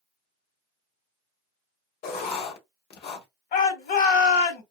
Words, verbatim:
Advance!